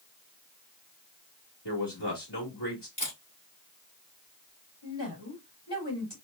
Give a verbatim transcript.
There was thus no great... No, no indeed.